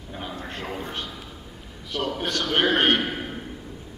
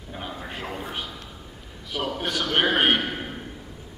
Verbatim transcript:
and on their shoulders. So it's a very